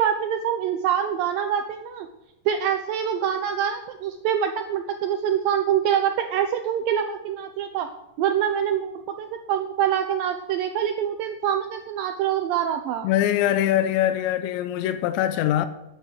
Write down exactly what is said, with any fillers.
आपने जैसे हम इंसान गाना गाते हैं ना, फिर ऐसे ही वो गाना गाना, फिर उस पे मटक मटक के जैसे इंसान ठुमके लगाते, ऐसे ठुमके लगा के नाच रहा था। वरना मैंने मोर को तो ऐसे पंख फैला के नाचते देखा, लेकिन वो तो इंसानों जैसे नाच रहा और गा रहा था। अरे अरे अरे अरे अरे मुझे पता चला